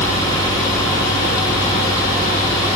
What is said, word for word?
(no speech)